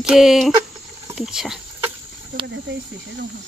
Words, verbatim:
这，你吃。这个得在水水中哈。